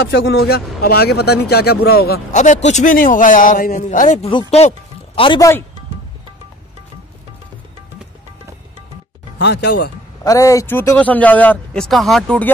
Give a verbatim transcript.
अब शगुन हो गया, अब आगे पता नहीं क्या क्या बुरा होगा। अबे कुछ भी नहीं होगा यार। अरे रुक तो, अरे भाई। हाँ क्या हुआ? अरे चूते को समझाओ यार, इसका हाथ टूट गया।